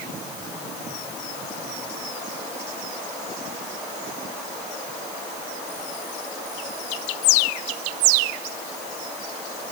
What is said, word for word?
(no speech)